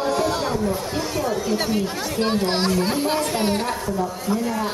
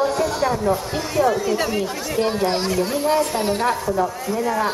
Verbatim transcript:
船団の意思を受け継ぎ、現在に蘇ったのがこのしめ縄。